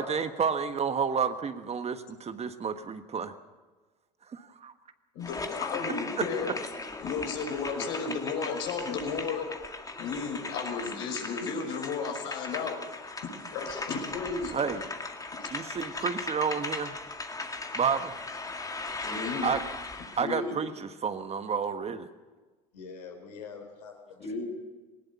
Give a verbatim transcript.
There ain't probably ain't gonna a whole lot of people gonna listen to this much replay. You know what I'm saying? What I'm saying, the more I talk, the more we, I was just revealed, the more I find out. Hey, you see preacher on here, Bible? Mm-hmm. I I got preacher's phone number already. Yeah, we have.